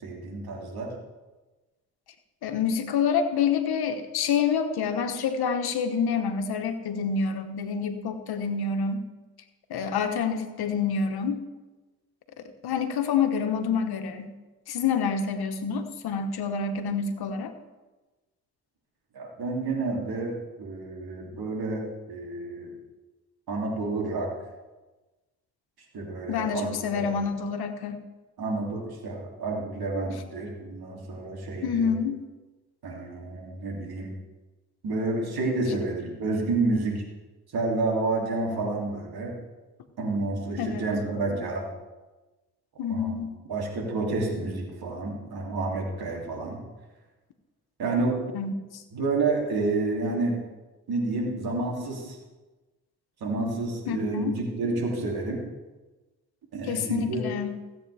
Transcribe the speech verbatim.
Sevdiğin tarzlar. E, müzik olarak belli bir şeyim yok ya. Ben sürekli aynı şeyi dinleyemem. Mesela rap de dinliyorum. Dediğim gibi pop da dinliyorum. E, alternatif de dinliyorum. E, hani kafama göre, moduma göre. Siz neler seviyorsunuz sanatçı olarak ya da müzik olarak? Ya ben genelde e, böyle e, Anadolu rock, işte böyle Ben de çok Av- severim Anadolu rock'ı. Anadolu, işte Haluk Levent'ti, ondan sonra Hı hı. şeydi, e, ne bileyim, böyle bir şey de severim. Özgün müzik, Selda Avacan falan böyle. Ondan sonra işte Cem Evet. Karaca, Hı hı. başka protest müzik falan, yani Ahmet Kaya falan. Yani Evet. böyle e, yani ne diyeyim, zamansız zamansız Hı e, hı. müzikleri çok severim. E, çünkü Kesinlikle.